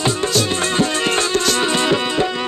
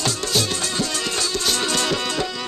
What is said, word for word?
(no speech)